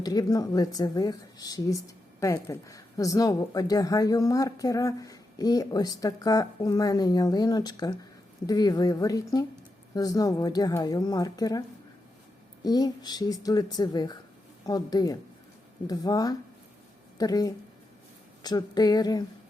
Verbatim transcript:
Потрібно лицевих шість петель. Знову одягаю маркера, і ось така у мене ялиночка, дві виворітні. Знову одягаю маркера і шість лицевих. один, два, три, чотири,